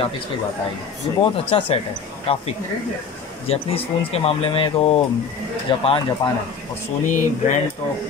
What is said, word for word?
Graphics पे जाता है। ये बहुत अच्छा सेट है काफ़ी। जापानीज़ फ़ोन्स के मामले में तो जापान जापान है और सोनी ब्रांड तो